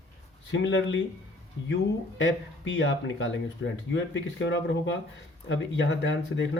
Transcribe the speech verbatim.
similarly U F P आप निकालेंगे student, U F P किसके बराबर होगा, अब यहाँ ध्यान से देखना,